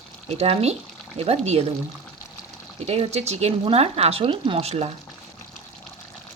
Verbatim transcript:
এটা আমি এবার দিয়ে দেবো। এটাই হচ্ছে চিকেন ভুনার আসল মশলা।